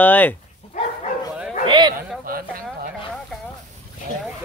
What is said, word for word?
ơi.